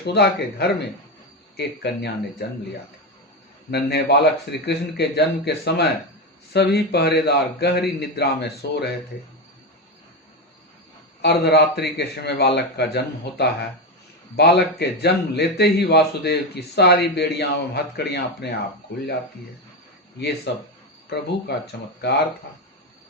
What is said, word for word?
यशोदा के घर में एक कन्या ने जन्म लिया था। नन्हे बालक श्री कृष्ण के जन्म के समय सभी पहरेदार गहरी निद्रा में सो रहे थे। अर्धरात्रि के समय बालक का जन्म होता है। बालक के जन्म लेते ही वासुदेव की सारी बेड़ियां एवं हथकड़ियां अपने आप खुल जाती है। ये सब प्रभु का चमत्कार था।